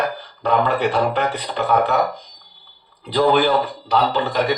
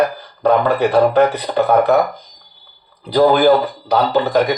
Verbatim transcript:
ब्राह्मण के धर्म पर किसी प्रकार का जो भी अब दान पुण्य करके